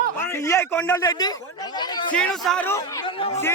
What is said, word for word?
CI Kondal Reddy, Srinu sir.